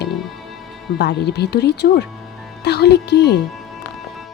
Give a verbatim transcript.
বাড়ির ভেতরে চোর? তাহলে কে?